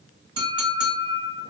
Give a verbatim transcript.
(no speech)